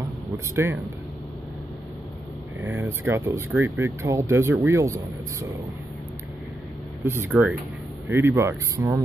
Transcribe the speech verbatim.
withstand. And it's got those great big tall desert wheels on it, so this is great. eighty bucks. Normally